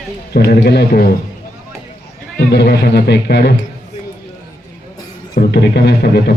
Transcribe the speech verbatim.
Saudara itu untuk pasangan P K berterikan yang